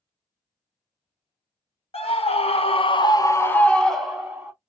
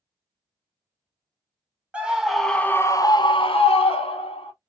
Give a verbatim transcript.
(no speech)